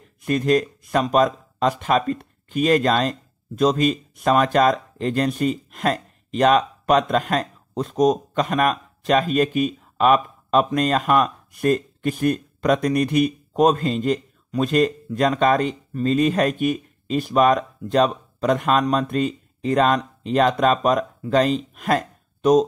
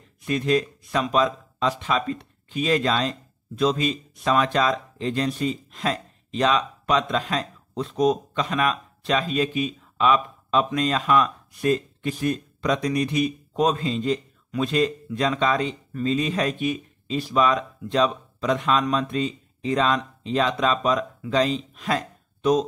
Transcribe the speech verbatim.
सीधे संपर्क स्थापित किए जाएं। जो भी समाचार एजेंसी हैं या पत्र हैं उसको कहना चाहिए कि आप अपने यहाँ से किसी प्रतिनिधि को भेजें। मुझे जानकारी मिली है कि इस बार जब प्रधानमंत्री ईरान यात्रा पर गई हैं तो